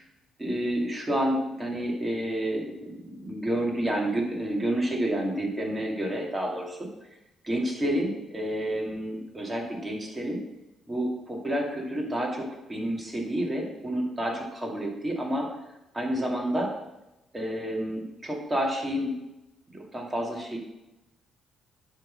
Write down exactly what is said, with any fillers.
Eee, şu an, hani, eee, gördü yani, gö eee, görünüşe göre, yani, dediklerine göre daha doğrusu gençlerin, emm, özellikle gençlerin bu popüler kültürü daha çok benimsediği ve bunu daha çok kabul ettiği ama aynı zamanda, emm, çok daha şeyin, çok daha fazla şey